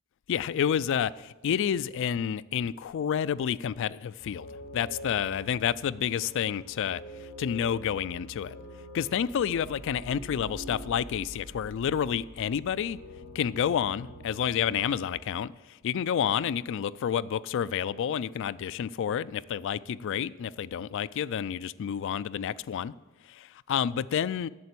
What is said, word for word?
Yeah, it was uh it is an incredibly competitive field. That's the I think that's the biggest thing to to know going into it. Because thankfully you have like kind of entry level stuff like A C X where literally anybody can go on, as long as you have an Amazon account, you can go on and you can look for what books are available and you can audition for it. And if they like you, great. And if they don't like you, then you just move on to the next one. Um, but then